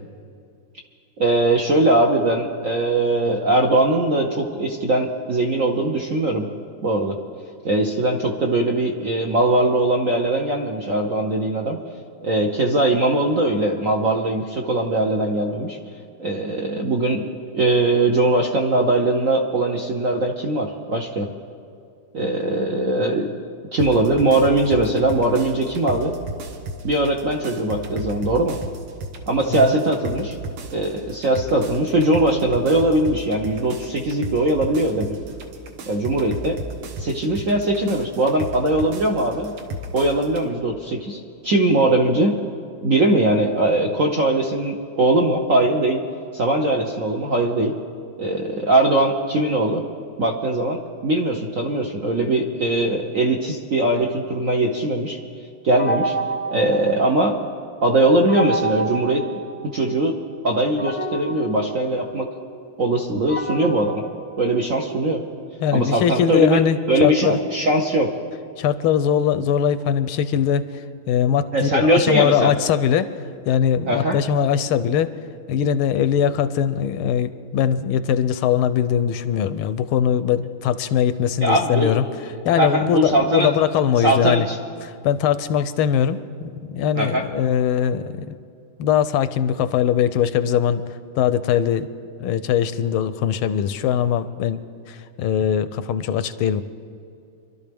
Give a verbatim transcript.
Ee, şöyle abi ben e, Erdoğan'ın da çok eskiden zengin olduğunu düşünmüyorum bu arada. E, eskiden çok da böyle bir e, mal varlığı olan bir aileden gelmemiş Erdoğan dediğin adam. E, keza İmamoğlu da öyle mal varlığı yüksek olan bir aileden gelmemiş. E, bugün e, Cumhurbaşkanlığı adaylığına olan isimlerden kim var başka? E, Kim olabilir? Muharrem İnce mesela. Muharrem İnce kim abi? Bir öğretmen çocuğu baktığı zaman doğru mu? Ama siyasete atılmış. E, siyasete atılmış ve Cumhurbaşkanı adayı olabilmiş. Yani yüzde otuz sekizlik bir oy alabiliyor demek. Yani Cumhuriyet'te seçilmiş veya seçilmemiş. Bu adam aday olabiliyor mu abi? Oy alabiliyor mu yüzde otuz sekiz? Kim Muharrem İnce? Biri mi yani? E, Koç ailesinin oğlu mu? Hayır değil. Sabancı ailesinin oğlu mu? Hayır değil. E, Erdoğan kimin oğlu? Baktığın zaman bilmiyorsun, tanımıyorsun. Öyle bir e, elitist bir aile kültüründen yetişmemiş, gelmemiş. E, ama aday olabiliyor mesela. Cumhuriyet bu çocuğu aday gösterebiliyor. Başkanla yapmak olasılığı sunuyor bu adama. Böyle bir şans sunuyor. Yani Ama bir saltanatta şekilde öyle bir, hani öyle bir şartlar şa- şans yok. şartları zorla, zorlayıp hani bir şekilde e, E, maddi sen diyorsun ya aşamaları mesela. açsa bile, yani maddi Aha. aşamaları açsa bile e, yine de e, liyakatin e, ben yeterince sağlanabildiğini düşünmüyorum ya. Bu konuyu ben tartışmaya gitmesini de Ya istemiyorum. bu Yani aha, bu burada burada saltanat bırakalım o yüzden hani saltanat ben tartışmak istemiyorum. Yani aha. e, daha sakin bir kafayla belki başka bir zaman daha detaylı e, çay eşliğinde konuşabiliriz. Şu an ama ben e, kafam çok açık değil